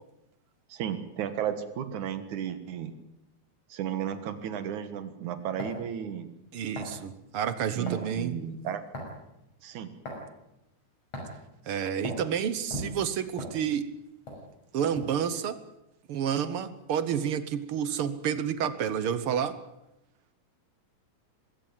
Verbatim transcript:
Sim, tem aquela disputa, né, entre, se não me engano, Campina Grande na, na Paraíba e... Isso, Aracaju e, também. Ara... Sim. É, e também, se você curtir lambança com lama, pode vir aqui por São Pedro de Capela. Já ouviu falar?